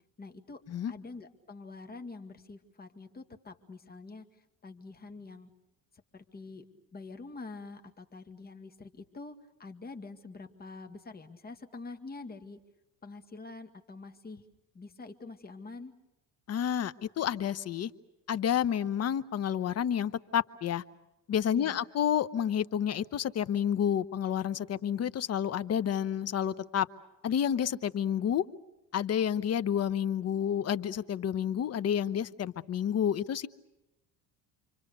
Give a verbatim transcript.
Nah, itu Mhm. ada nggak pengeluaran yang bersifatnya tuh tetap, misalnya tagihan yang seperti bayar rumah atau tagihan listrik itu ada dan seberapa besar ya? Misalnya setengahnya dari penghasilan atau masih bisa itu masih aman? Ah, itu ada sih. Ada memang pengeluaran yang tetap ya. Biasanya Iya. aku menghitungnya itu setiap minggu, pengeluaran setiap minggu itu selalu ada dan selalu tetap. Ada yang dia setiap minggu, ada yang dia dua minggu eh, di setiap dua minggu, ada yang dia setiap empat minggu, itu sih